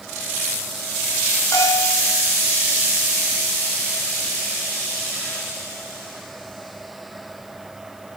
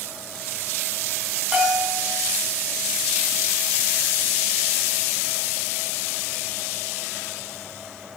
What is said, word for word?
(no speech)